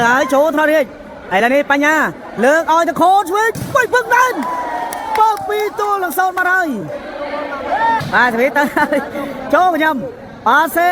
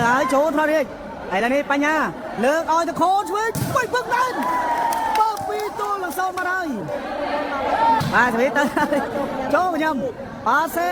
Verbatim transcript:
lại chỗ thôi đi ấy là đi pa nha lượng oiจะโค้ชวิ่งไปพึ่งนั่นปอกปีตัวหลังโซนมาเลยอ่าสวัสดีตาโจ้กันยำอาเซ